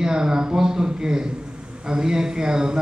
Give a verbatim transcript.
Al apóstol que habría que adornar